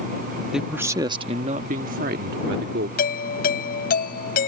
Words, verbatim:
They persist in not being frightened by the goat.